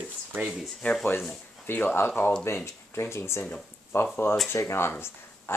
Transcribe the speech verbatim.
rabies, hair poisoning, fetal alcohol binge, drinking syndrome, buffalo chicken armies.